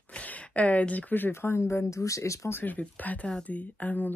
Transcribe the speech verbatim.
Euh, du coup, je vais prendre une bonne douche et je pense que je vais pas tarder à m'endormir.